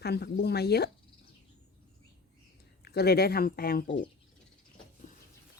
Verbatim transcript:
พันธุ์ผักบุ้งมาเยอะก็เลยได้ทำแปลงปลูก